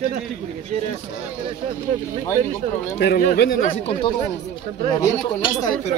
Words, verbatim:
Pero lo venden así con todo. Viene con esta, pero